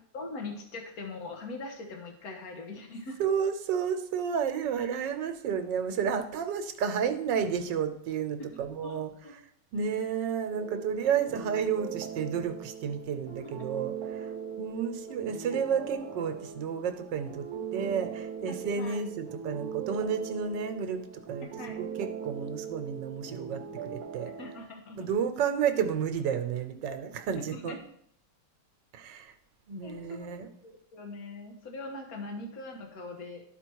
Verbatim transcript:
どんなにちっちゃくても、はみ出してても一回入るみたいな。そうそうそう、あれ笑えますよね。もうそれ頭しか入んないでしょうっていうのとかも、ねえ、なんかとりあえず入ろうとして努力してみてるんだけど、面白いね。それは結構私動画とかに撮って、で はい エスエヌエス とかなんかお友達のね、グループとかだとすごい結構ものすごいみんな面白がってくれて、どう考えても無理だよね、みたいな感じの。ねえ、そうですよね。それをなんか何食わぬ顔で